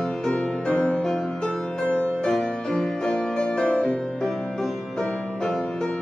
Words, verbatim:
(no speech)